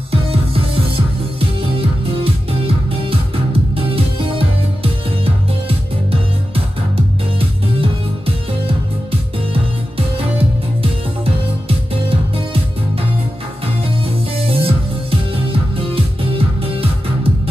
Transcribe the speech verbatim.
(no speech)